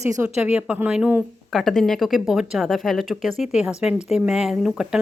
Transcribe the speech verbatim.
ਅਸੀਂ ਸੋਚਿਆ ਵੀ ਆਪਾਂ ਹੁਣ ਇਹਨੂੰ ਕੱਟ ਦਿੰਨੇ ਆ, ਕਿਉਂਕਿ ਬਹੁਤ ਜ਼ਿਆਦਾ ਫੈਲ ਚੁੱਕਿਆ ਸੀ ਤੇ ਹਸਬੈਂਡ ਤੇ ਮੈਂ ਇਹਨੂੰ ਕੱਟਣ